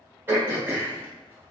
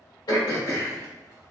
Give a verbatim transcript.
(no speech)